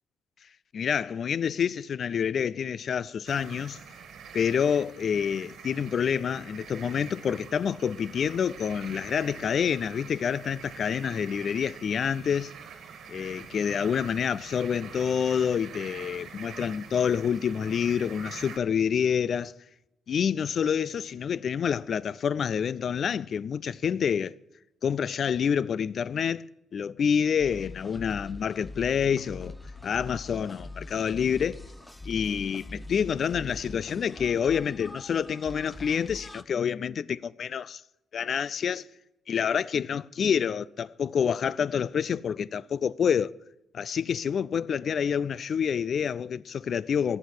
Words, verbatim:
Y mirá, como bien decís, es una librería que tiene ya sus años, pero eh, tiene un problema en estos momentos porque estamos compitiendo con las grandes cadenas. Viste que ahora están estas cadenas de librerías gigantes eh, que de alguna manera absorben todo y te muestran todos los últimos libros con unas super vidrieras. Y no solo eso, sino que tenemos las plataformas de venta online, que mucha gente compra ya el libro por internet, lo pide en alguna marketplace o Amazon o Mercado Libre, y me estoy encontrando en la situación de que obviamente no solo tengo menos clientes, sino que obviamente tengo menos ganancias, y la verdad que no quiero tampoco bajar tanto los precios porque tampoco puedo. Así que si vos me podés plantear ahí alguna lluvia de ideas, vos que sos creativo como